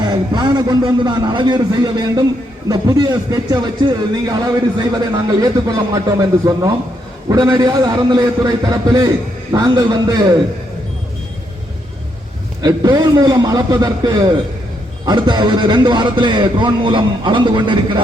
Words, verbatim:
பிளானை கொண்டு வந்து நான் அளவீடு செய்ய வேண்டும், இந்த புதிய ஸ்கெட்சை வச்சு நீங்க அளவீடு செய்வதை நாங்கள் ஏற்றுக்கொள்ள மாட்டோம் என்று சொன்னோம். உடனடியாக அறநிலையத்துறை தரப்பிலே நாங்கள் வந்து ட்ரோன் மூலம் அளப்பதற்கு அடுத்த ஒரு ரெண்டு வாரத்திலே ட்ரோன் மூலம் அளந்து கொண்டிருக்கிறார்.